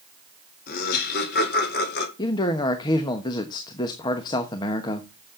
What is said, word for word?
Even during our occasional visits to this part of South America,